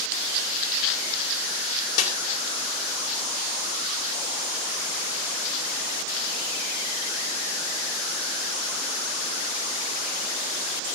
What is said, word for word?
(no speech)